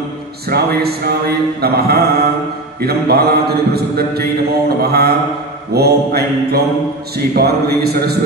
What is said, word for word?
श्रावय श्रावय नमः इदं बालातिरिपुरसुन्दर्यै नमो नमः ओम ऐं क्लौं श्री पार्वती सरस्वती